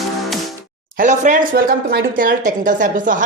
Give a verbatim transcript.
Hello friends, welcome to my YouTube channel technical साहब। दोस्तों